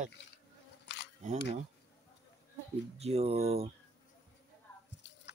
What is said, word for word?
Ayan o. Medyo